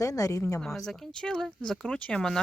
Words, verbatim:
частина рівня масла. Ми закінчили, закручуємо на